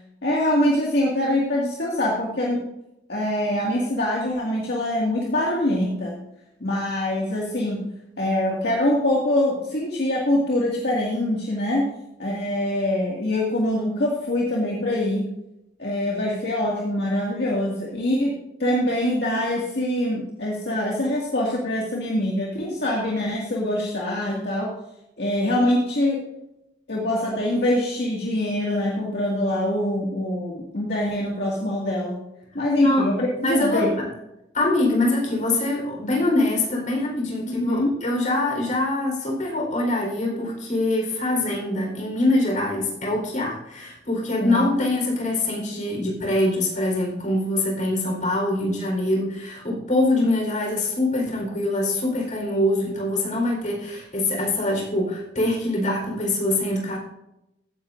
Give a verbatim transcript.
É realmente assim, eu quero ir para descansar, porque é, a minha cidade realmente ela é muito barulhenta, mas assim, é, eu quero um pouco sentir a cultura diferente, né? É, e eu, como eu nunca fui também para aí, é, vai ser ótimo, maravilhoso. E também dar esse, essa, essa resposta para essa minha amiga. Quem sabe, né, se eu gostar e tal, é, realmente eu posso até investir dinheiro, né, comprando lá o, o- um terreno próximo ao dela. Mas enfim, eu Não, mas preciso eu vou. ver. Amiga, mas aqui, você, bem honesta, bem rapidinho aqui, vo- Uhum. eu já, já super olharia porque fazenda em Minas Gerais é o que há. Porque não É. tem essa crescente de, de prédios, por exemplo, como você tem em São Paulo, Rio de Janeiro. O povo de Minas Gerais é super tranquilo, é super carinhoso, então você não vai ter esse- essa, tipo, ter que lidar com pessoas sem educação